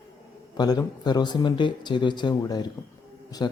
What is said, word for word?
പലരും ഫെറോസിമെൻറ്റ് ചെയ്തു വെച്ച വീടായിരിക്കും. പക്ഷെ